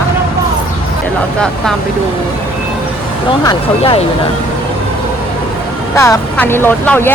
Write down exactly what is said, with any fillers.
เดี๋ยวเราจะตามไปดูโรงอาหารเขาใหญ่อยู่นะแต่คันนี้รถเราแยก